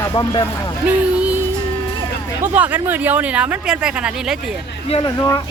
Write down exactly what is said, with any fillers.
บอมแบมค่ะนี่บ่บอกกันมือเดียวนี่นะมันเปลี่ยนไปขนาดนี้เลยติเยอะเลยเนาะ